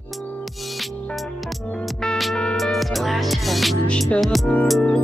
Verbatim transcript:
Splash.